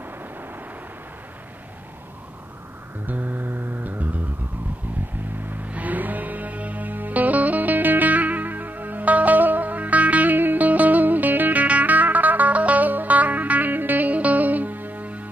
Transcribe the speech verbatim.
(no speech)